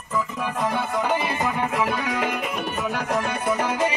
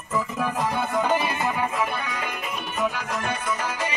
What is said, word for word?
Sola, sola, sola, sola, sola, sola, sola, sola,